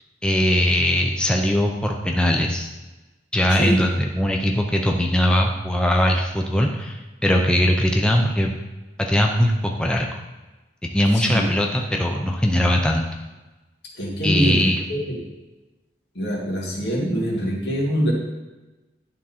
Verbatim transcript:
eh, salió por penales, ya en Sí, donde un equipo que dominaba, jugaba al fútbol, pero que lo criticaban porque pateaba muy poco al arco. Tenía mucho la sí, pelota, pero no generaba tanto. es que Luis Y Enrique, Gra- Graciel, Luis Enrique es un